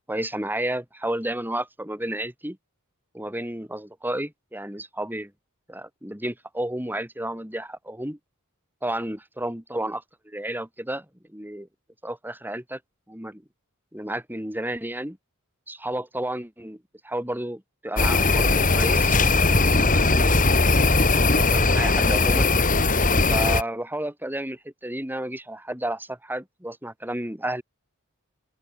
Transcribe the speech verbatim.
كويسة معايا. بحاول دايما أوفق ما بين عيلتي وما بين أصدقائي، يعني صحابي بديهم حقهم وعيلتي طبعا بديها حقهم. طبعا احترام طبعا أكتر للعيلة وكده، لأن في الأول وفي الآخر عيلتك هم اللي معاك من زمان يعني. صحابك طبعا بتحاول برضو تبقى معاهم برضو كويس، مع أي حد عموما. فبحاول أوفق دايما من الحتة دي، إن أنا ما أجيش على حد على حساب حد، وأسمع كلام أهلي